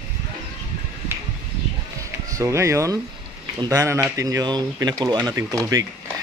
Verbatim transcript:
So ngayon, puntahan na natin yung pinakuluan nating tubig.